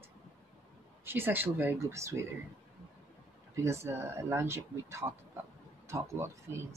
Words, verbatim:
She's actually very good persuader because uh, at lunch we talked about talk a lot of things.